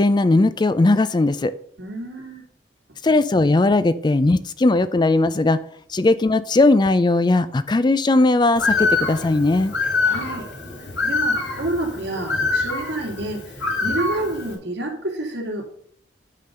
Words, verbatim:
自然な眠気を促すんです。うーん。ストレスを和らげて寝つきも良くなりますが、刺激の強い内容や明るい照明は避けてくださいね。はい。では、音楽や読書以外で寝る前にリラックスする